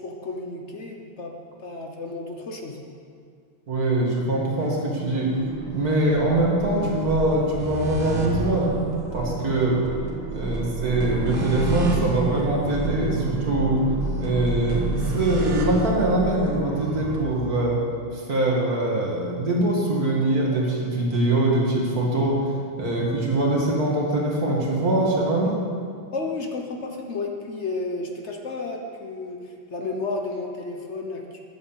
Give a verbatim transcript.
pour communiquer, pas, pas vraiment d'autre chose. Oui, je comprends ce que tu dis. Mais en même temps, tu vas, tu vas en avoir besoin. Parce que euh, c'est le téléphone, ça va vraiment t'aider. Surtout, euh, c'est- la caméra même, elle va t'aider pour euh, faire euh, des beaux souvenirs, des petites vidéos, des petites photos euh, que tu vas laisser dans ton téléphone. Tu vois, cher ami? Oh oui, je comprends parfaitement. Et puis, euh, je te cache pas que la mémoire de mon téléphone actuel